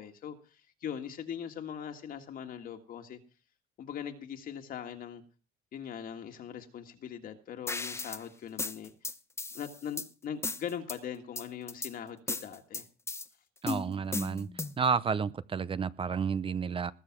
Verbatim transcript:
Eh, so, yun isa din yun sa mga sinasama ng loob ko kasi kumbaga nagbigay sila sa'kin ng yun nga ng isang responsibilidad pero yung sahod ko naman, eh, nat nan nag gano'n pa din kung ano yung sinahod ko dati. Oo nga naman. Nakakalungkot talaga na parang hindi nila